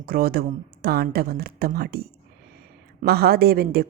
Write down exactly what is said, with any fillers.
ക്രോധവും താണ്ഡവ നൃത്തമാടി. മഹാദേവൻ്റെ